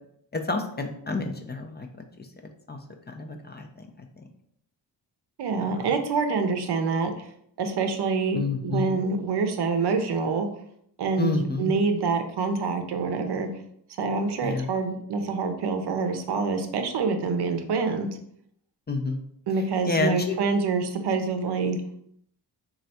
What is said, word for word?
But it's also and I mentioned to her, like what you said, it's also kind of a guy thing, I think. Yeah, and Um it's hard to understand that, especially Mhm. when we're so emotional and Mhm. need that contact or whatever. So I'm sure it's Yeah. hard that's a hard pill for her to swallow, especially with them being twins. Mhm. Because, Yeah, you and know, she twins are supposedly